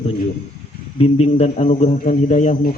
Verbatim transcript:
tunjuk. Bimbing dan anugerahkan hidayahmu